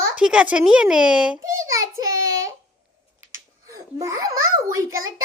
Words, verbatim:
ঠিক আছে নিয়ে নে। ঠিক আছে মা মা ওই কালারটা